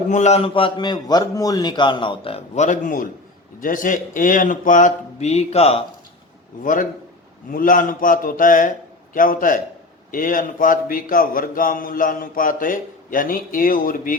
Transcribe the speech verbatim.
वर्गमूल अनुपात में वर्गमूल निकालना होता है। वर्गमूल जैसे ए अनुपात बी का वर्गमूलानुपात होता है, क्या होता है, ए अनुपात बी का वर्गमूलानुपात है, यानी ए और बी